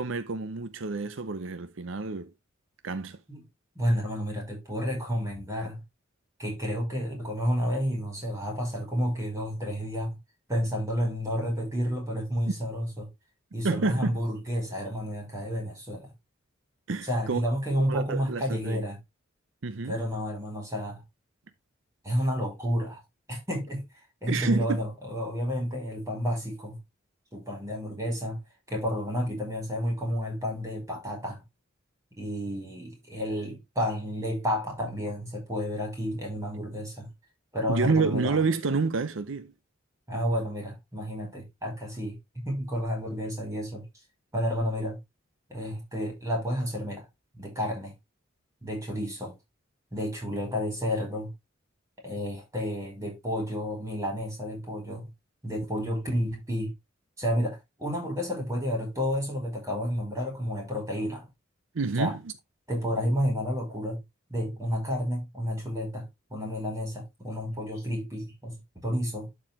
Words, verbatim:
comer como mucho de eso porque al final cansa. Bueno, hermano, mira, te puedo recomendar que creo que lo comes una vez y no sé, vas a pasar como que dos, tres días pensándolo en no repetirlo, pero es muy sabroso. Y son las hamburguesas, hermano, de acá de Venezuela. O sea, ¿Cómo, digamos que es un cómo poco la- más las hacéis? callejera, Ujú. pero no, hermano, o sea, es una locura. Este, mira, bueno, obviamente el pan básico, su pan de hamburguesa, que por lo menos aquí también se ve muy común el pan de patata. Y el pan de papa también se puede ver aquí en una hamburguesa. Pero Yo bueno, no por lo, lo no lo he menos, visto nunca eso, tío. ah, bueno, mira, imagínate, acá sí, con las hamburguesas y eso. Bueno, hermano, mira, este, la puedes hacer, mira, de carne, de chorizo, de chuleta de cerdo, este, de pollo, milanesa de pollo, de pollo crispy. O sea, mira, una hamburguesa te puede llevar todo eso, lo que te acabo de nombrar, como de proteína. O sea, Ujú. te podrás imaginar la locura de una carne, una chuleta, una milanesa, un pollo crispy, o sea, chorizo.